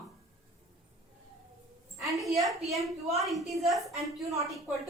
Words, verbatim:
And here P and Q are integers and Q not equal